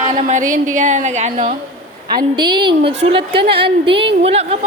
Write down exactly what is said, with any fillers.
Ana Marin, di ka na nag-ano? Anding, magsulat ka na, Anding. Wala ka pa